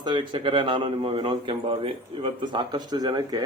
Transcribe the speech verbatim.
ವೀಕ್ಷಕರೇ, ನಾನು ನಿಮ್ಮ ವಿನೋದ್ ಕೆಂಬಾವಿ. ಇವತ್ತು ಸಾಕಷ್ಟು ಜನಕ್ಕೆ